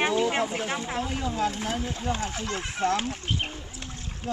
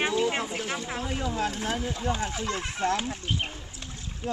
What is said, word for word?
Oh, kamu dah tahu yang ada, yang ada yang sam.